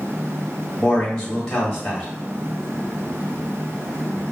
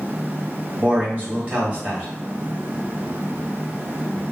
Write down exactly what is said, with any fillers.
Borings will tell us that.